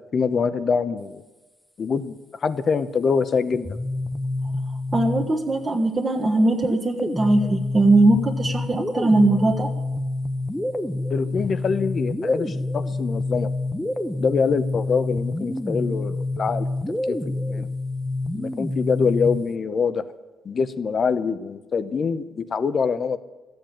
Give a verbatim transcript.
في مجموعات الدعم ووجود حد فاهم التجربة سهل جدا. أنا برضه سمعت قبل كده عن أهمية الروتين في التعافي، يعني ممكن تشرح لي أكتر عن الموضوع ده؟ الروتين بيخلي حياة الشخص منظمة، ده بيقلل الفراغ اللي ممكن يستغله العقل في التفكير في الإدمان. لما يكون في جدول يومي واضح الجسم والعقل بيبقوا مستعدين بيتعودوا على نمط